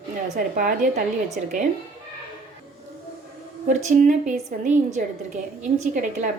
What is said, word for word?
Sorry பாதியாக தள்ளி வச்சுருக்கேன். ஒரு சின்ன பீஸ் வந்து இஞ்சி எடுத்திருக்கேன். இஞ்சி கிடைக்கல